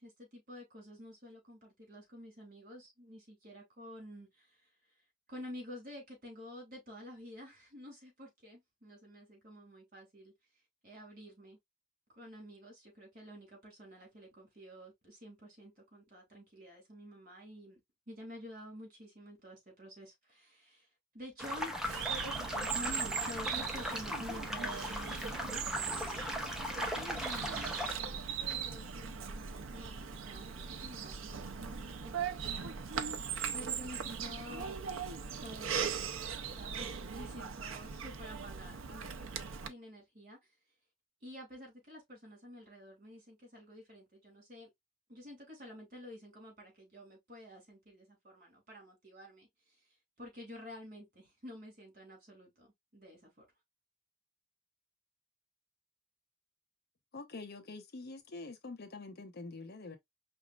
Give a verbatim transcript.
Este tipo de cosas no suelo compartirlas con mis amigos, ni siquiera con, con amigos de que tengo de toda la vida. No sé por qué, no se me hace como muy fácil eh, abrirme con amigos. Yo creo que la única persona a la que le confío cien por ciento con toda tranquilidad es a mi mamá y ella me ha ayudado muchísimo en todo este proceso. De hecho, sin energía. Y a pesar de que las personas a mi alrededor me dicen que es algo diferente, yo no sé, yo siento que solamente lo dicen como para que yo me pueda sentir de esa forma, ¿no? Para motivarme, porque yo realmente no me siento en absoluto de esa forma. Ok, ok, sí, es que es completamente entendible, de verdad.